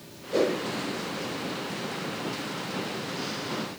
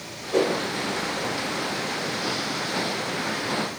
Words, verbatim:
(no speech)